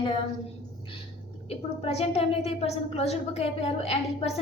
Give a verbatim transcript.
and ఇప్పుడు present టైంలో అయితే ఈ పర్సన్ క్లోజ్డ్ బుక్ అయిపోయారు అండ్ ఈ పర్సన్